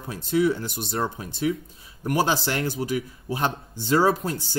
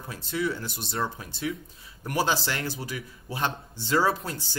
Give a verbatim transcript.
point two and this was zero point two, then what that's saying is we'll do, we'll have zero point six